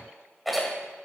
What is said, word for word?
(no speech)